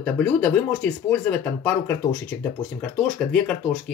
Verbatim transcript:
это блюдо, вы можете использовать там пару картошечек, допустим, картошка, две картошки.